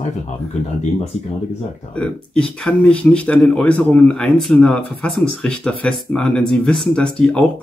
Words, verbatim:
Zweifel haben könnte an dem, was Sie gerade gesagt haben. Ich kann mich nicht an den Äußerungen einzelner Verfassungsrichter festmachen, denn Sie wissen, dass die auch